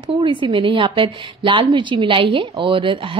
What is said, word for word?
थोड़ी सी मैंने यहाँ पर लाल मिर्ची मिलाई है और